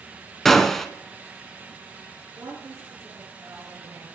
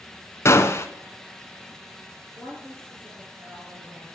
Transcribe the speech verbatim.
One specific problem that